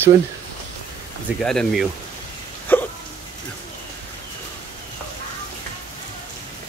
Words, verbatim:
This one is the garden mule.